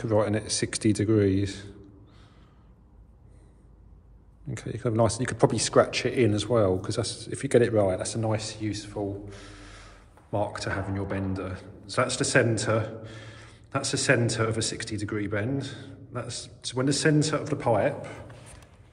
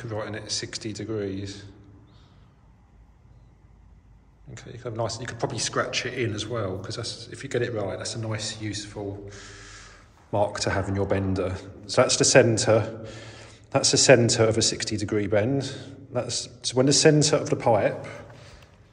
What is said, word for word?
writing it at sixty degrees. Okay, kind of nice. You could probably scratch it in as well, because that's, if you get it right, that's a nice, useful mark to have in your bender. So that's the centre. That's the centre of a sixty degree bend. That's so when the centre of the pipe